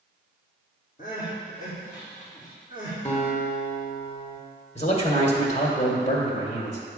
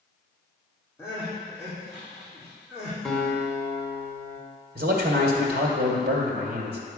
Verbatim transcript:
His electronized metallic board burned my hands.